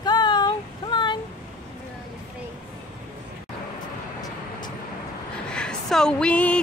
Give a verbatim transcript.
Go! Come on! So we